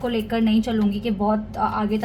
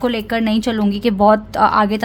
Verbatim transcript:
को लेकर नहीं चलूँगी कि बहुत आगे